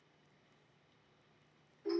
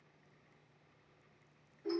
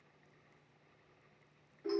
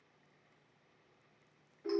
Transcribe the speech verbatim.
(no speech)